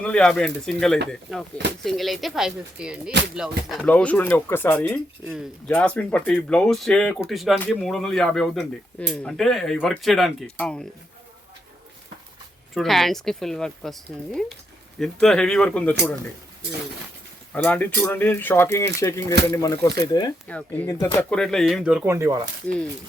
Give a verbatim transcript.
యాభై అండి సింగిల్ అయితే. ఓకే సింగిల్ అయితే ఫైవ్ ఫిఫ్టీ అండి. బ్లౌజ్ బ్లౌజ్ చూడండి ఒక్కసారి జాస్మిన్ పట్టి బ్లౌజ్ కుట్టించడానికి మూడు వందల యాభై అవుతుంది అంటే వర్క్ చేయడానికి. అవును చూడండి హ్యాండ్స్ కి ఫుల్ వర్క్ వస్తుంది. ఎంత హెవీ వర్క్ ఉందో చూడండి. అలాంటివి చూడండి షాకింగ్ అండ్ షేకింగ్ రేట్ అండి మనకోసం అయితే. ఇంత తక్కువ రేట్లో ఏమి దొరకండి ఇవాళ.